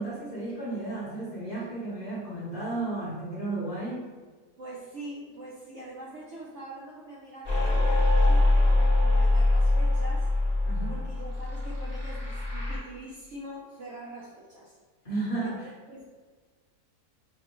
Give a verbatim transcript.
Si seguís con idea de hacer ese viaje que me habías comentado, Argentina-Uruguay. Pues sí, pues sí. Además, de hecho, lo estaba hablando con mi amiga para concretar las fechas, porque ya sabes que con ella es dificilísimo cerrar las fechas.